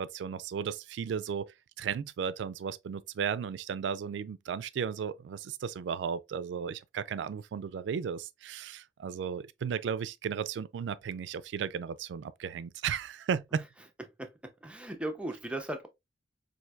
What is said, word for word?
Situation noch so, dass viele so Trendwörter und so was benutzt werden und ich dann da so nebendran stehe und so: „Was ist das überhaupt?“ Also, ich habe gar keine Ahnung, wovon du da redest. Also, ich bin da, glaube ich, generationenunabhängig auf jeder Generation abgehängt. Ja gut, wie das halt